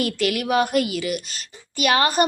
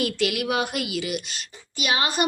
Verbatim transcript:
நீ தெளிவாக இரு. தியாகம்